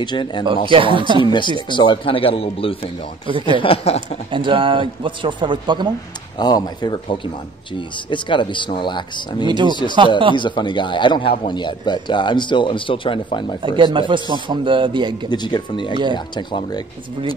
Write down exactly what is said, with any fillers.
agent, and I'm okay. also on Team Mystic, so I've kind of got a little blue thing going. Okay. And uh, what's your favorite Pokemon? Oh, my favorite Pokemon. Jeez, it's got to be Snorlax. I mean, Me too. he's just uh, he's a funny guy. I don't have one yet, but uh, I'm still I'm still trying to find my first. I get my first one from the the egg. Did you get it from the egg? Yeah, yeah ten kilometer egg. It's really